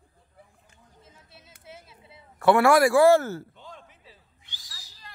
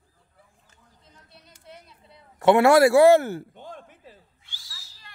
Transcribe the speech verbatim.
Que no tiene seña, creo. ¿Cómo no? ¡De gol!